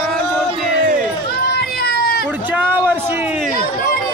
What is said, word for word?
पुढच्या वर्षी